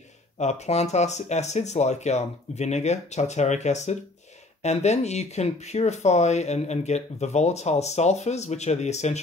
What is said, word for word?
uh, plant acids like um, vinegar, tartaric acid. And then you can purify and, and get the volatile sulfurs, which are the essential